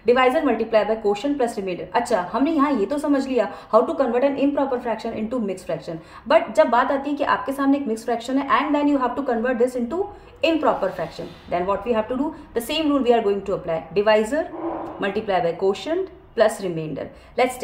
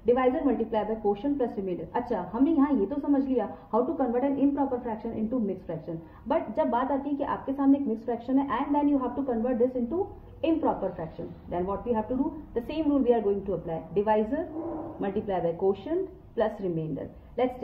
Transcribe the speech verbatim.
Divisor multiply by quotient plus remainder. अच्छा, हमने यहाँ ये तो समझ लिया how to convert N improper fraction into mix fraction, but जब बात आती है कि आपके सामने एक मिक्स फ्रैक्शन है and then you have to convert this into improper fraction, then what we have to do, the same rule we are going to apply, divisor multiply by quotient plus remainder. Let's